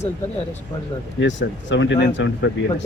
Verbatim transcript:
Yes, sir. seventy-nine, seventy-five P M.